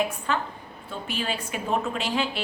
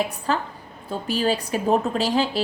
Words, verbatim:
x था, तो P U x के दो टुकड़े हैं,